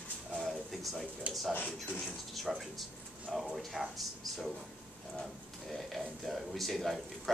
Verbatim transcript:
uh, things like uh, seismic intrusions, disruptions, uh, or attacks. So, um, and uh, we say that I've